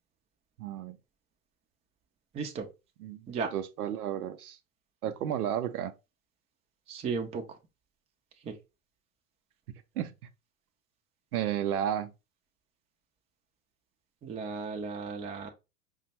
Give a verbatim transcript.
A ver, Listo. Ya. dos palabras. Está como larga. Sí, un poco. Je. Eh, la A, La, la, la.